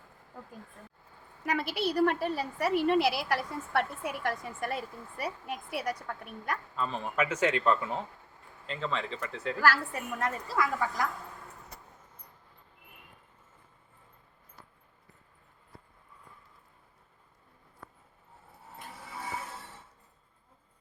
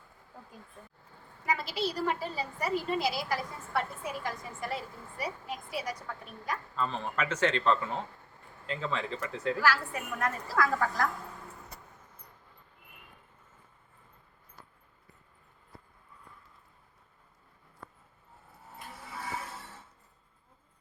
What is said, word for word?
ஓகேங்க சார். நம்மக்கிட்ட இது மட்டும் இல்லைங்க சார், இன்னும் நிறைய கலெக்ஷன்ஸ் பட்டு சேரீ கலெக்ஷன்ஸ் எல்லாம் இருக்குங்க சார். நெக்ஸ்ட் ஏதாச்சும் பார்க்குறீங்களா? ஆமாம்மா, பட்டு சேரீ பார்க்கணும். எங்கம்மா இருக்குது பட்டு சேரீ? வாங்க சார், முன்னால் இருக்குது, வாங்க பார்க்கலாம்.